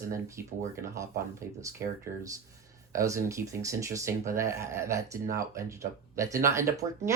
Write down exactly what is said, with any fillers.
and then people were going to hop on and play those characters. That was going to keep things interesting, but that that did not ended up that did not end up working out.